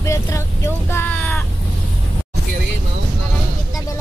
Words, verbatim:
mobil truk juga. Kiri mau.